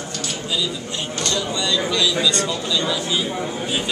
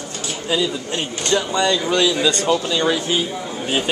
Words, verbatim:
Any any jet lag really in this opening repeat? Do you think?